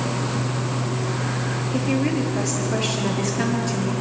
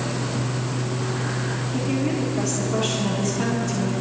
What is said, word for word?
If you really press the question that is coming to me,